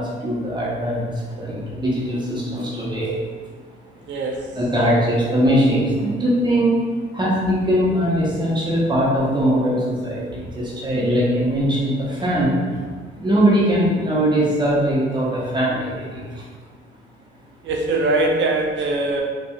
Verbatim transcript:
to the advanced right digital systems today, the Yes. gadgets, the machines, everything has become an essential part of the modern society. Just I, like I mentioned, the fan. Nobody can nowadays survive without a fan, I believe. Yes, you're right. And uh,